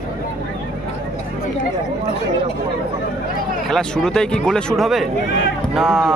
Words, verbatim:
খেলার শুরুতেই কি গোলে শুট হবে না